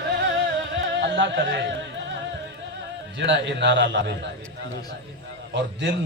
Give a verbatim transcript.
अल्लाह करे जेड़ा ये नारा लावे और दिल